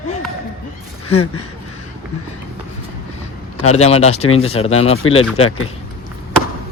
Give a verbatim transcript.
ਖੜ ਜਾ ਮੈਂ ਡਸਟਬਿਨ 'ਚ ਛੱਡਦਾ ਇਹਨੂੰ, ਆਪੇ ਲੈ ਜੂ ਚੱਕ ਕੇ।